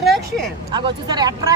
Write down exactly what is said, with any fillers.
attraction అగో చూసారా attraction